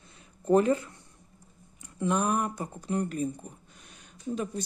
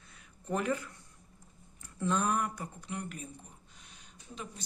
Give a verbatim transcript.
колер на покупную глинку. Ну, допустим,